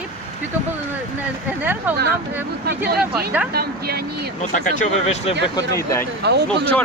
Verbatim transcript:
Потом была энерго, нам ветерок, да? Там, где они... Ну так а что вы вышли в выходный день? А ну, вчора